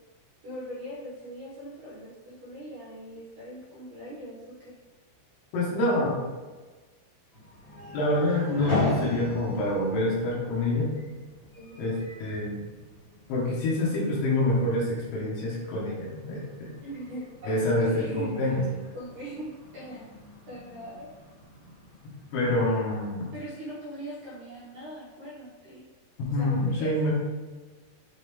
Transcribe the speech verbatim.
Me volvería a sería solo por hablar después con ella y estar en su cumpleaños, ¿o qué? Pues no, la verdad no sería como para volver a estar con ella. Este, porque si es así, pues tengo mejores experiencias con ella, ¿no? Este, esa vez del cumpleaños. Ok. Ajá. Pero, Pero es que no podrías cambiar nada, acuérdate. O sea, ujú, sí, porque me-